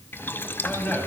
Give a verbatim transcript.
Oh no.